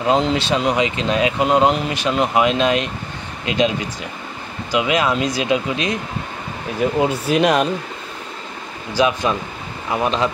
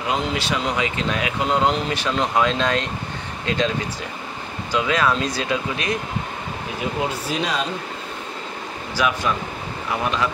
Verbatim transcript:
রং মিশানো হয় কি না, এখনও রং মিশানো হয় নাই এটার ভিতরে। তবে আমি যেটা করি, এই যে অরিজিনাল জাফরান আমার হাতে